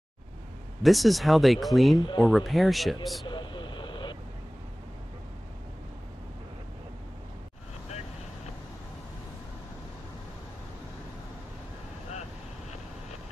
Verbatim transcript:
This is how they clean or repair ships.